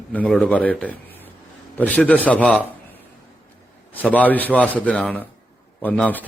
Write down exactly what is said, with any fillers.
നിങ്ങളോട് പറയട്ടെ. പരിശുദ്ധ സഭ സഭാവിശ്വാസത്തിനാണ് ഒന്നാം സ്ഥാനം.